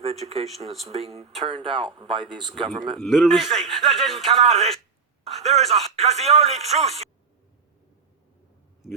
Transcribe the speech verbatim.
education that's being turned out by these government... Literally? Anything that didn't come out of this, there is a... Because the only truth...